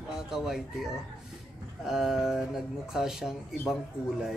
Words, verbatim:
Mga kawaiti, oh. Uh, nagmukha siyang ibang kulay.